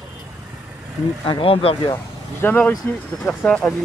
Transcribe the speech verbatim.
Un grand burger. J'ai jamais réussi de faire ça à Lille.